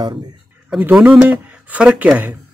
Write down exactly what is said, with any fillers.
में। अभी दोनों में फ़र्क क्या है?